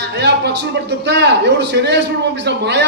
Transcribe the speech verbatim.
అయ్యా పక్షులు పడి దుప్తా ఎవరు శనేశ్వరుడు పంపిస్తాం మాయా